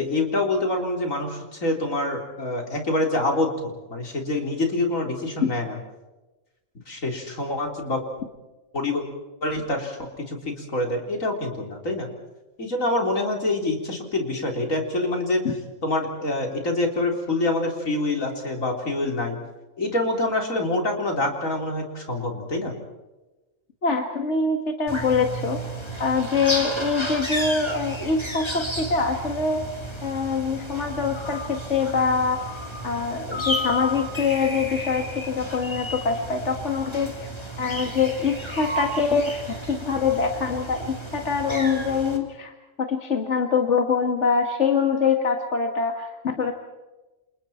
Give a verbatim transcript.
এটাও বলতে পারবো না যে মানুষ হচ্ছে তোমার আ একেবারে যে আবদ্ধ, মানে সে যে নিজে থেকে কোনো ডিসিশন নেয় না। সে সমাজ বা পরিবারই তার সবকিছু ফিক্স করে দেয়, এটাও কিন্তু না, তাই না? এইজন্য আমার মনে হয় যে এই যে ইচ্ছাশক্তির বিষয়টা, এটা অ্যাকচুয়ালি মানে যে তোমার আ এটা যে একেবারে ফুললি আমাদের ফ্রি উইল আছে বা ফ্রি উইল নাই, এটার মধ্যে আমরা আসলে মোটা কোনো দাগ টানা মনে হয় সম্ভব না, তাই না? হ্যাঁ, তুমি যেটা বলেছো আহ, যে এই যে যে আহ, ইচ্ছা শক্তিটা আসলে আহ, সমাজ ব্যবস্থার ক্ষেত্রে বা আহ, যে সামাজিক যে যে বিষয়ের থেকে যখন প্রকাশ পায় তখন আমাদের আহ, যে ইচ্ছাটাকে সঠিকভাবে দেখানো বা ইচ্ছাটার অনুযায়ী সঠিক সিদ্ধান্ত গ্রহণ বা সেই অনুযায়ী কাজ করাটা আসলে